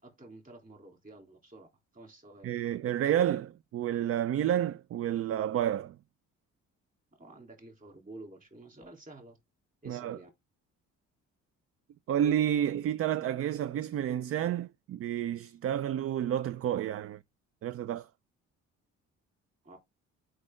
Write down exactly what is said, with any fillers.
اكتر من ثلاث مرات. يلا بسرعة، خمس ثواني. إيه، الريال والميلان والبايرن. أو عندك ليفربول وبرشلونة، سؤال سهل أهو. اسأل آه، يعني. قول لي في ثلاث أجهزة في جسم الإنسان بيشتغلوا اللي هو تلقائي يعني من غير تدخل. آه.